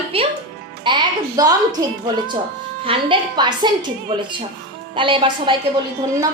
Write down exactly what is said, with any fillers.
একদম ঠিক বলেছ, হান্ড্রেড পার্সেন্ট ঠিক বলেছ। তাহলে এবার সবাইকে বলি ধন্যবাদ।